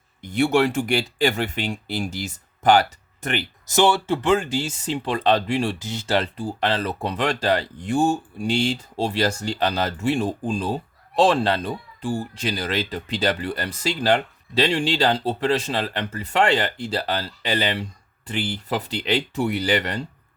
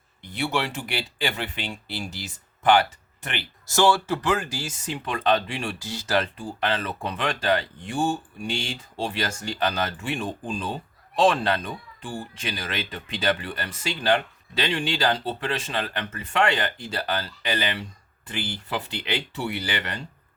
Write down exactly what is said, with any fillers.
you're going to get everything in this part three. So to build this simple Arduino digital to analog converter, you need obviously an Arduino Uno or Nano to generate a P W M signal. Then you need an operational amplifier, either an L M three fifty-eight two eleven